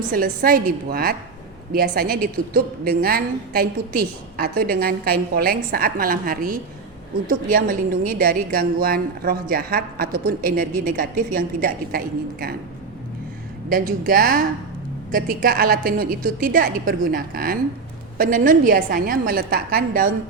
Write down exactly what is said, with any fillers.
Selesai dibuat, biasanya ditutup dengan kain putih atau dengan kain poleng saat malam hari untuk dia melindungi dari gangguan roh jahat ataupun energi negatif yang tidak kita inginkan. Dan juga ketika alat tenun itu tidak dipergunakan, penenun biasanya meletakkan daun